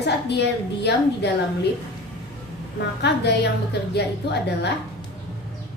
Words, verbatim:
Saat dia diam di dalam lift, maka gaya yang bekerja itu adalah